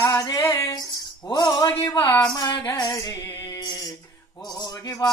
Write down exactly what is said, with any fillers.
ಹೋಗಿ ಬಾ ಮಗಳೇ ಹೋಗಿ ಬಾ